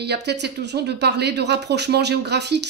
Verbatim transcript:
Il y a peut-être cette notion de parler de rapprochement géographique